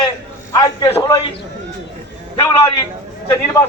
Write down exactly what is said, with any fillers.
আজকে ষোলোই ফেব্রুয়ারি যে নির্বাচন